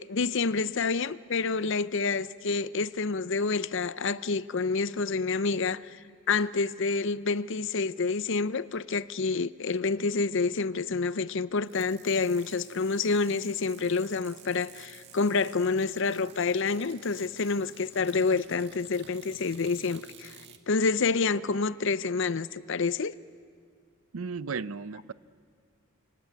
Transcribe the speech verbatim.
Diciembre está bien, pero la idea es que estemos de vuelta aquí con mi esposo y mi amiga antes del veintiséis de diciembre, porque aquí el veintiséis de diciembre es una fecha importante, hay muchas promociones y siempre lo usamos para comprar como nuestra ropa del año, entonces tenemos que estar de vuelta antes del veintiséis de diciembre. Entonces serían como tres semanas, ¿te parece? Mm, bueno, me